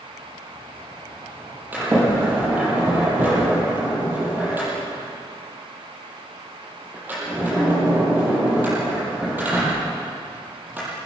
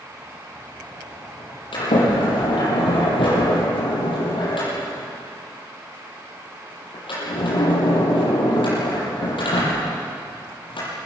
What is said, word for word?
(no speech)